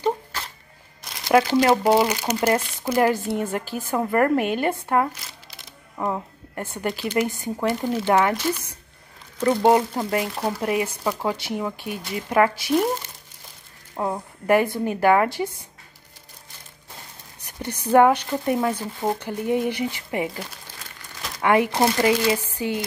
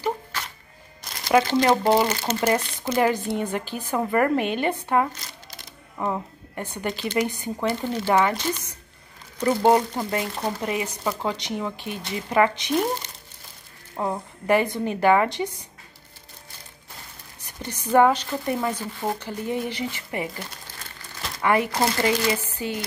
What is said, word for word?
Pra comer o bolo, comprei essas colherzinhas aqui, são vermelhas, tá? Ó, essa daqui vem cinquenta unidades. Pro bolo também comprei esse pacotinho aqui de pratinho. Ó, dez unidades. Se precisar, acho que eu tenho mais um pouco ali, aí a gente pega. Aí comprei esse